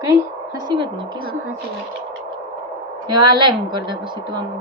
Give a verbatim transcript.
કઈ હસી વાત ને કે હસી વાત એ આ લાઈવ હું કરી દે પછી તું આમ